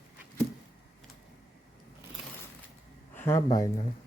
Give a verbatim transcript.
ห้าใบนะ